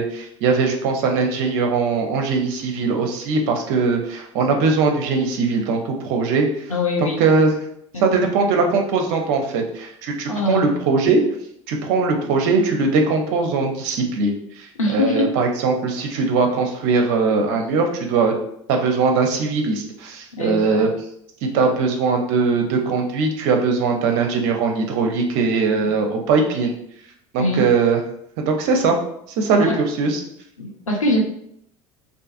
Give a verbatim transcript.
Il y avait, je pense, un ingénieur en, en génie civil aussi, parce que on a besoin du génie civil dans tout projet. Ah oui, Donc, oui. euh, ça dépend de la composante en fait. Tu, tu prends le Ah. projet, tu prends le projet et tu le décomposes en disciplines. Euh, par exemple, si tu dois construire euh, un mur, tu dois, as besoin d'un civiliste. Euh, Exact. si tu as besoin de, de conduite, tu as besoin d'un ingénieur en hydraulique et euh, au piping. Donc, Mhm. euh, donc c'est ça, c'est ça le Ouais. cursus. Parce que j'ai